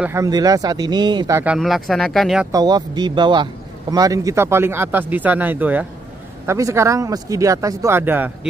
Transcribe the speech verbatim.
Alhamdulillah saat ini kita akan melaksanakan ya tawaf di bawah. Kemarin kita paling atas di sana itu ya. Tapi sekarang meski di atas itu ada di